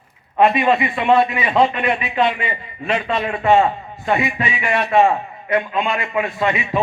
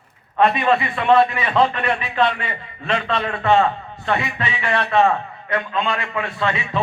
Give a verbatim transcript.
આદિવાસી સમાજને હક અને અધિકારને લડતા લડતા શહીદ થઈ ગયા હતા, એમ અમારે પણ શહીદ